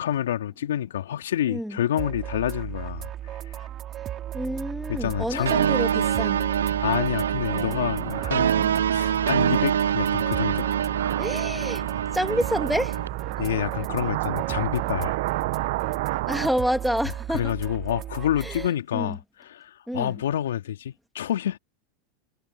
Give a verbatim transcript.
카메라로 찍으니까 확실히 음. 결과물이 달라지는 거야. 음, 있잖아, 어느 장... 정도로 비싼? 아니야, 근데 너가 한 이백 약간 그 정도? 짱 비싼데? 이게 약간 그런 거 있잖아, 장비빨. 아, 맞아. 그래가지고 아 그걸로 찍으니까 음. 아 음. 뭐라고 해야 되지? 초현